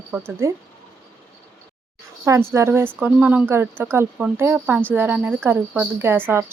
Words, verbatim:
అయిపోతుంది. పంచదార వేసుకొని మనం గరిటెతో కలుపుకుంటే పంచదార అనేది కరిగిపోద్ది. Gas off